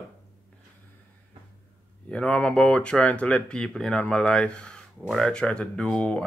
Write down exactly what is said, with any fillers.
You know, I'm about trying to let people in on my life, what I try to do